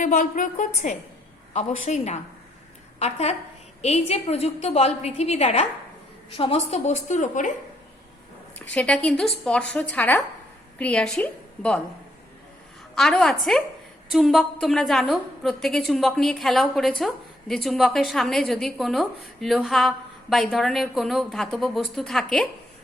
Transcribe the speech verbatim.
বল প্রয়োগ করছে? অবশ্যই না। অর্থাৎ এই যে প্রযুক্ত বল পৃথিবী দ্বারা সমস্ত বস্তুর ওপরে, সেটা কিন্তু স্পর্শ ছাড়া ক্রিয়াশীল বল। আরো আছে চুম্বক। তোমরা জানো, প্রত্যেকে চুম্বক নিয়ে খেলাও করেছো, যে চুম্বকের সামনে যদি কোনো লোহা বা এই ধরনের কোনো ধাতব বস্তু থাকে,